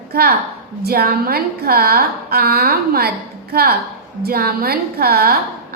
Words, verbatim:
खा, जामन खा, आम मत खा, जामन खा,